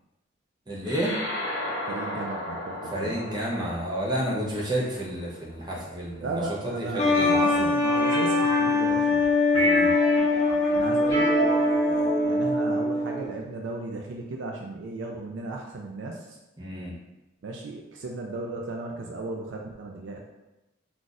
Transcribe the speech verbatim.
الايه؟ فريق الجامعة. فريق الجامعة. اه لا، انا ما كنتش بشارك في ال- في الحفل في لا لا، النشاطات هو الخارجية. اصلا هو مش اسم فريق يا باشا. امم. انا عايز اقول لك، آه، يعني احنا اول حاجه لعبنا دوري داخلي كده عشان ايه ياخدوا مننا احسن الناس. امم. ماشي، كسبنا الدوري ده، طلعنا مركز اول وخدنا ميداليات.